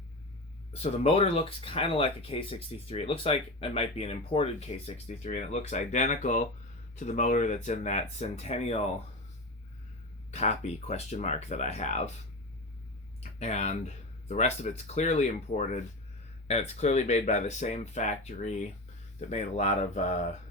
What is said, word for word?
So the motor looks kind of like a K sixty-three. It looks like it might be an imported K sixty-three, and it looks identical to the motor that's in that Centennial copy question mark that I have. And the rest of it's clearly imported, and it's clearly made by the same factory that made a lot of uh,